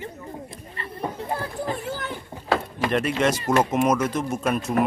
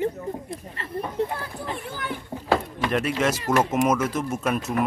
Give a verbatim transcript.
Jadi guys, Pulau Komodo itu bukan cuma